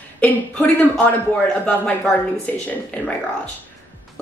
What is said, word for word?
and putting them on a board above my gardening station in my garage.